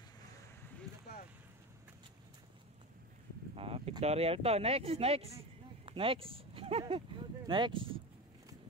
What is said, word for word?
Ah, pictorial to. Next, next. Next. Next.